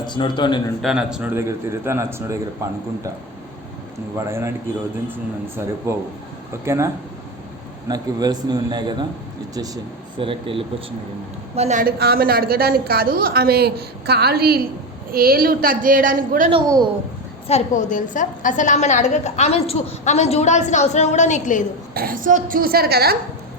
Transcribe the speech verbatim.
నచ్చినోడితో నేను ఉంటా, నచ్చినోడి దగ్గర తిరుగుతా, నచ్చినోడి దగ్గర పనుకుంటా. నువ్వు అడగడానికి ఈ రోజు నుంచి నన్ను సరిపోవు, ఓకేనా? నాకు ఇవ్వాల్సినవి ఉన్నాయి కదా, ఇచ్చేసి సరే వెళ్ళిపోచ్చినాడు. వాళ్ళు అడుగు ఆమెను అడగడానికి కాదు, ఆమె కాళ్ళు ఏళ్ళు టచ్ చేయడానికి కూడా నువ్వు సరిపోవు తెలుసా. అసలు ఆమెను అడగ ఆమెను చూ ఆమెను చూడాల్సిన అవసరం కూడా నీకు లేదు. సో చూశారు కదా,